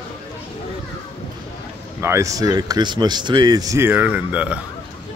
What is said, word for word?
Nice uh, Christmas trees here, and uh,